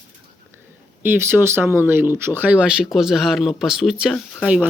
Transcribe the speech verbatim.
І всього самого найлучшого. Хай ваші кози гарно пасуться, хай вас